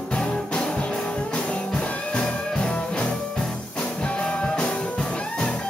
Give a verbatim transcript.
(no speech)